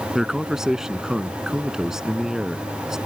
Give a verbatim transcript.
Their conversation hung comatose in the air.